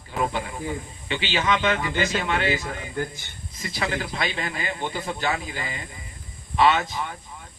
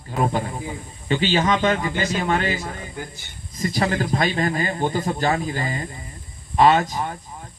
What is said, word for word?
पर है, क्योंकि यहाँ पर जैसे हमारे शिक्षा मित्र भाई बहन हैं वो तो सब जान ही रहे हैं। आज